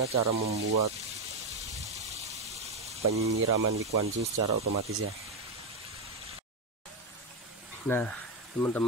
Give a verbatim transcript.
Cara membuat penyiraman Li Kuan Yu secara otomatis ya. Nah teman-teman,